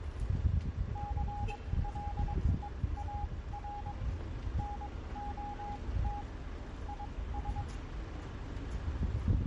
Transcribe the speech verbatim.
(no speech)